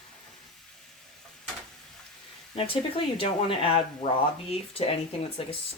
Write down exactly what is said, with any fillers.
Now typically you don't want to add raw beef to anything that's like a